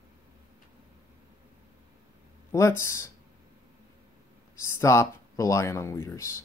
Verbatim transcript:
let's stop relying on leaders.